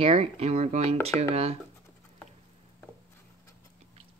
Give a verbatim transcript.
here, and we're going to uh,